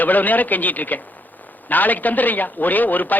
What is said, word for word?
எவ்வளவு நேரம் கெஞ்சிட்டு இருக்கேன். நாளைக்கு தந்துடுறீங்க. ஒரே ஒரு பாய்